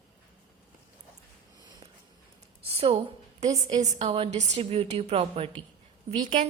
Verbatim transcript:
So this is our distributive property. We can